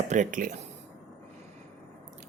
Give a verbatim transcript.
separately.